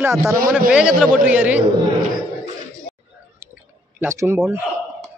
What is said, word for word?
தரமான வேகத்தில் போட்டிருக்காரு. லாஸ்ட் ஒன் பால்